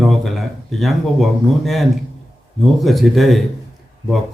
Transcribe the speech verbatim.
นอกกันละแต่ยังบ่บอกหนูแน่หนูก็สิได้บอก